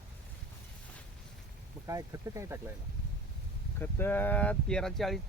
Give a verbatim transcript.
मग काय खत काय टाकलाय ना? खत तेरा चाळीस